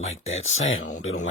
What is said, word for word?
like that sound. They don't like